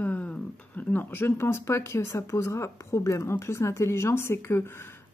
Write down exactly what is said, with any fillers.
Euh, non, je ne pense pas que ça posera problème. En plus, l'intelligence, c'est que